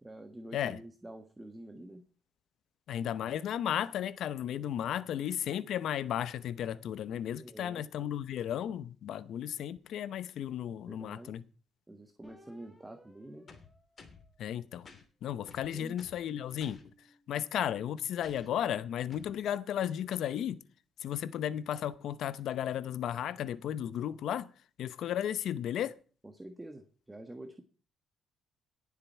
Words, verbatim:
Pra de noite às É, vezes dar um friozinho ali, né? ainda mais na mata, né, cara? No meio do mato ali sempre é mais baixa a temperatura, né? Mesmo que tá, nós É, estamos no verão, o bagulho sempre é mais frio no, no mato, verdade. né? Às vezes começa a ventar também, né? É, então. Não, vou ficar ligeiro nisso aí, Leozinho. Mas, cara, eu vou precisar ir agora, mas muito obrigado pelas dicas aí. Se você puder me passar o contato da galera das barracas depois, dos grupos lá, eu fico agradecido, beleza? Com certeza. Já já vou te